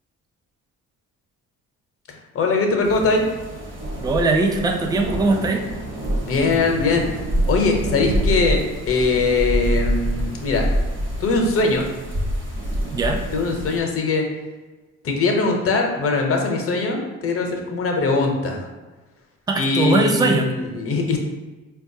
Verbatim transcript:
Hola Christopher, ¿cómo estás? Hola, dicho tanto tiempo, ¿cómo estás? Bien, bien. Oye, ¿sabéis que... eh, mira, tuve un sueño, ¿Ya? tuve un sueño así que te quería preguntar, bueno, en base a mi sueño, te quiero hacer como una pregunta. Estuvo mal el sueño. Y, y-